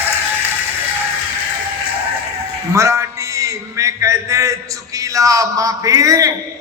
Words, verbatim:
मराठी में कहते चुकीला माफी